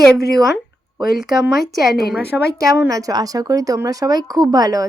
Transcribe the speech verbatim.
Everyone, welcome my channel. তোমরা সবাই কেমন আছো? আশা করি তোমরা সবাই খুব ভালো আছো।